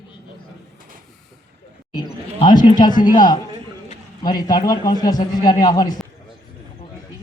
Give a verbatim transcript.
ఆవిష్కరించాల్సిందిగా మరి third ward councillor Satish గారిని ఆహ్వానిస్తారు.